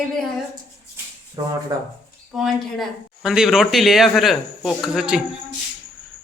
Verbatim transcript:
ਰੋਣਾ ਟੜਾ ਪੌਂਠੜਾ ਮਨਦੀਪ ਰੋਟੀ ਲੈ ਆ ਫਿਰ ਭੁੱਖ ਸੱਚੀ